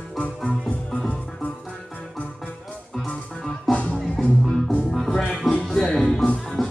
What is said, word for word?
Frankie J.